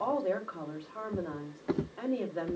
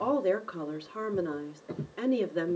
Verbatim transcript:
all their colors harmonized, any of them